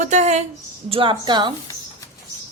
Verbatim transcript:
होता है जो आपका